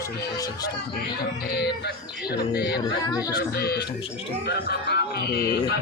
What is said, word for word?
Hare Krishna, Hare Hare, Hare Hare, Hare Krishna, Hare Krishna, Krishna Krishna, Hare